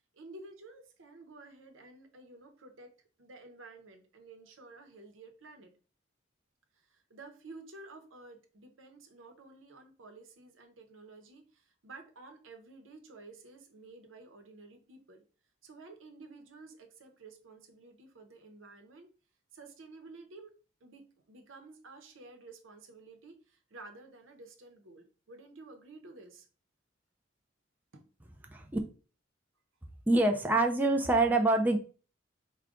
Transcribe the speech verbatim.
Individuals can go ahead and uh, you know protect the environment and ensure a healthier planet. The future of Earth depends not only on policies and technology, but on everyday choices made by ordinary people. So, when individuals accept responsibility for the environment, sustainability be- becomes a shared responsibility rather than a distant goal. Wouldn't you agree to this? Yes, as you said about the